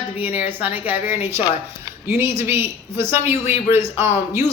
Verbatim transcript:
to be in Aries sign. They can have air in their chart. You need to be, for some of you Libras, um, use